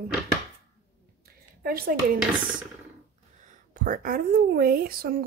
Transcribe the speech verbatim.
I just like getting this part out of the way, so I'm